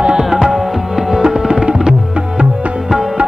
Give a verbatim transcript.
(no speech)